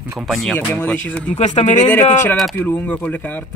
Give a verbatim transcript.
in compagnia. Sì, abbiamo deciso di, in questa di merenda... vedere chi ce l'aveva più lungo con le carte.